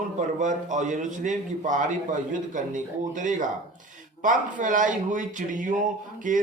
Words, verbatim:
पर्वत और यरूशलेम की पहाड़ी पर युद्ध करने को उतरेगा। पंख फैलाई हुई चिड़ियों के